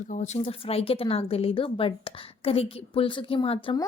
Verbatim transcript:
కావచ్చు. ఇంకా ఫ్రైకి అయితే నాకు తెలీదు. బట్ కర్రీకి పులుసుకి మాత్రము